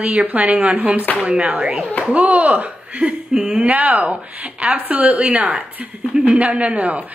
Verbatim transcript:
You're planning on homeschooling Mallory. Ooh, no, absolutely not. No, no, no.